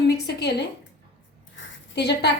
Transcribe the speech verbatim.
mix केले, त्याच्यात टाक